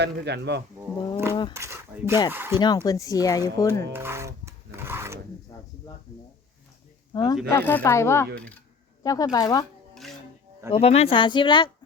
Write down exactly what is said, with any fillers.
กันคือกันบ่บ่ญาติพี่น้องเพิ่นเสียอยู่พุ่นเออเจ้าเคยไปบ่เจ้าเคยไปบ่โอ้ประมาณสามสิบลัก